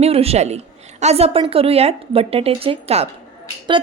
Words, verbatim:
मी वृषाली. आज आपण करूयात बटाट्याचे काप.